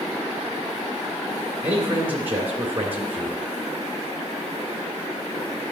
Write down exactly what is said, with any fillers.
Many friends of Jeff's were friends of Cuba.